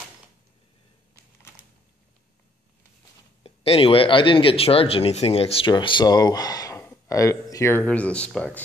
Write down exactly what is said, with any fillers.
Anyway, I didn't get charged anything extra, so I here here's the specs.